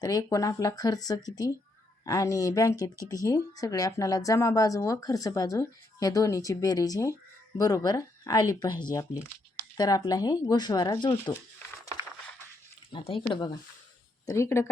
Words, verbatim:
तर एकूण आपला खर्च किती आणि बँकेत किती हे सगळे आपल्याला जमा बाजू व खर्च बाजू ह्या दोन्हीची बेरीज हे बरोबर आली पाहिजे आपली, तर आपला हे गोषवारा जुळतो. आता इकडं बघा, तर इकडं